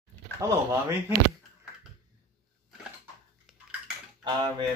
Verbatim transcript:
Hello, Mommy. I'm in.